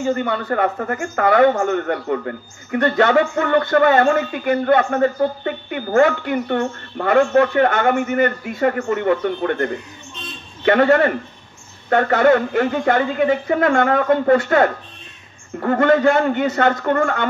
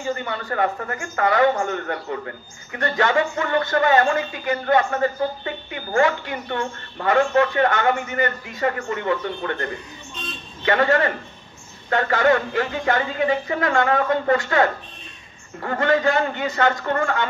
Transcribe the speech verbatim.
যদি মানুষের আস্থা থাকে তারাও ভালো রেজাল্ট করবেন। কিন্তু যাদবপুর লোকসভা এমন একটি কেন্দ্র, আপনাদের প্রত্যেকটি ভোট কিন্তু ভারতবর্ষের আগামী দিনের দিশাকে পরিবর্তন করে দেবে। কেন জানেন? তার কারণ এই যে চারিদিকে দেখছেন না নানা রকম পোস্টার, গুগলে যান, গিয়ে সার্চ করুন।